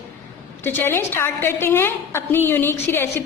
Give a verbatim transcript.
तो चलें स्टार्ट करते हैं अपनी यूनिक सी रेसिपी।